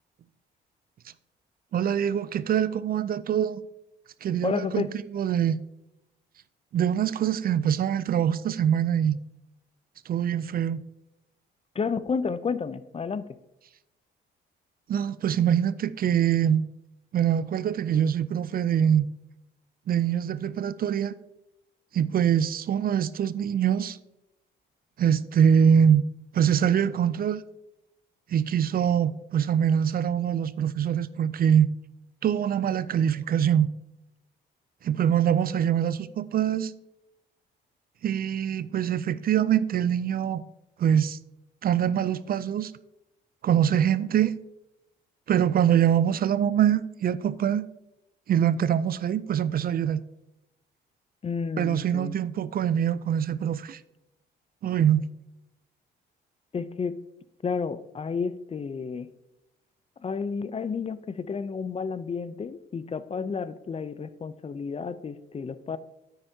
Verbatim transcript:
Hola Diego, ¿qué tal? ¿Cómo anda todo? Quería Hola hablar José, contigo de, de unas cosas que me pasaron en el trabajo esta semana y estuvo bien feo. claro, cuéntame, cuéntame, adelante. No, pues imagínate que, bueno, acuérdate que yo soy profe de, de niños de preparatoria y pues uno de estos niños, este, pues se salió de control y quiso pues amenazar a uno de los profesores porque tuvo una mala calificación. Y pues mandamos a llamar a sus papás. Y pues efectivamente el niño pues anda en malos pasos, conoce gente, pero cuando llamamos a la mamá y al papá y lo enteramos ahí, pues empezó a llorar. Pero Mm, sí nos dio un poco de miedo con ese profe. Uy, no. es que, claro, hay este, hay, hay niños que se crean en un mal ambiente y capaz la, la irresponsabilidad, este, los padres